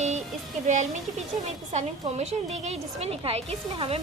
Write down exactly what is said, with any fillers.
इसके रियलमी के पीछे हमें इतनी सारी इन्फॉर्मेशन दी गई जिसमें लिखा है कि इसमें हमें